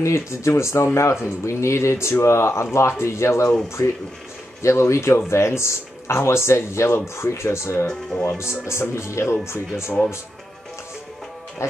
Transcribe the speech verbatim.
We needed to do in Snow Mountain. We needed to uh, unlock the yellow pre yellow eco vents. I almost said yellow precursor orbs. Some yellow precursor orbs.